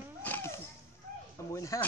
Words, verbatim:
Mùi nào